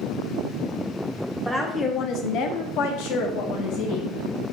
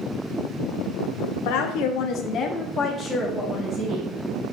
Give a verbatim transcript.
But out here, one is never quite sure what one is eating.